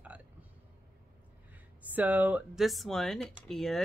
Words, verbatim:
So this one is